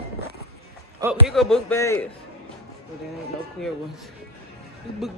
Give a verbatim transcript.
Oh, here go book bags. But there ain't no clear ones. Book